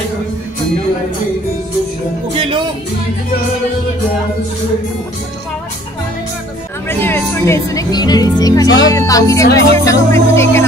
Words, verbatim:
Okay, look. আমরা যে রেস্টুরেন্টে এসে কিনে নিয়েছি এখানে বাকি রেস্টুরেন্টটা তোমরা একটু দেখে